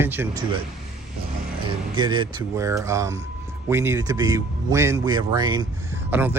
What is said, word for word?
attention to it uh, and get it to where um, we need it to be when we have rain. I don't think